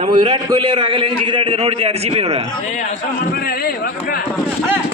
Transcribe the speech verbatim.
ನಮ್ಮ ವಿರಾಟ್ ಕೊಹ್ಲಿ ಅವರು ಆಗಲ್ಲ ಹೆಂಗ್ ಜಿಗಿದಾಡಿದ್ರು ನೋಡಿದ್ದೆ ಆರ್ ಸಿ ಬಿ ಅವರ